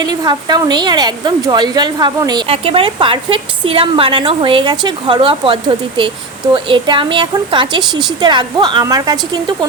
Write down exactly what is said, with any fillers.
ভাবটাও নেই আর একদম জল জল ভাবও নেই, একেবারে পারফেক্ট সিরাম বানানো হয়ে গেছে ঘরোয়া পদ্ধতিতে। তো এটা আমি এখন কাঁচের শিশিতে রাখবো। আমার কাছে কিন্তু